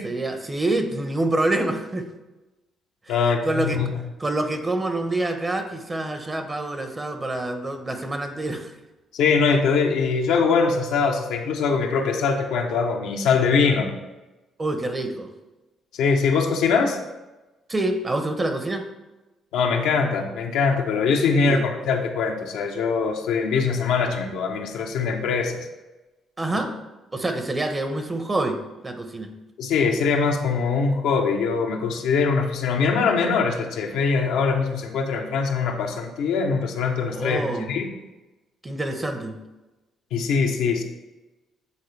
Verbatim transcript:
Sería, sí, sin ningún problema. Ah, Con lo que, con lo que como en un día acá, quizás allá pago el asado para do- la semana entera. sí, no, y, te doy- y yo hago buenos asados, hasta incluso hago mi propia sal, te cuento, hago mi sal de vino. Uy, qué rico. Sí, sí, ¿vos cocinas? Sí, ¿a vos te gusta la cocina? No, me encanta, me encanta, pero yo soy ingeniero Sí. comercial, te cuento, o sea, yo estoy en Business and Management o Administración de Empresas. Ajá. O sea que sería que un- es un hobby la cocina. Sí, sería más como un hobby, yo me considero un aficionado. Mi hermana menor es la chef, ella ahora mismo se encuentra en Francia en una pasantía en un restaurante de una estrella Michelin. Oh, qué interesante. Y sí, sí, sí.